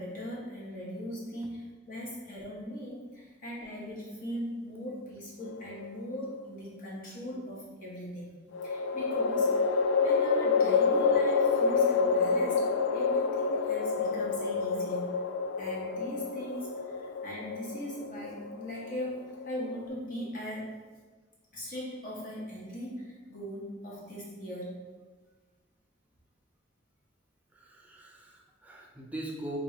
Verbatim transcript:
better and reduce the mess around me, and I will feel more peaceful and more in the control of everything. Because when our daily life feels a balanced, everything else becomes a easier. And these things, and this is why, like a, I want to be a strict of an early goal of this year. This goal